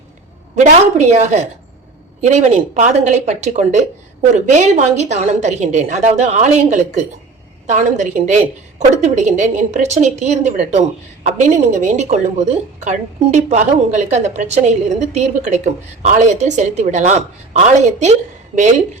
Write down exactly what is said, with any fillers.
விடாப்பிடியாக இறைவனின் பாதங்களை பற்றி கொண்டு ஒரு வேல் வாங்கி தானம் தருகின்றேன், அதாவது ஆலயங்களுக்கு தானம் தருகின்றேன், கொடுத்து விடுகின்றேன், என் பிரச்சனை தீர்ந்து விடட்டும் அப்படின்னு நீங்க வேண்டிக் கொள்ளும் போது கண்டிப்பாக உங்களுக்கு அந்த பிரச்சனையிலிருந்து தீர்வு கிடைக்கும். ஆலயத்தில் செலுத்தி விடலாம். ஆலயத்தில் வேல்